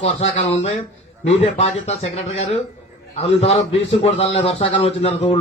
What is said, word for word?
వర్షాకాలం ఉంది, మీదే బాధ్యత సెక్రటరీ గారు. అంతవరకు బ్లీచింగ్ కూడా చల్లలేదు వర్షాకాలం వచ్చిన తర్వాత.